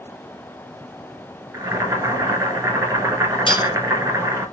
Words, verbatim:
(no speech)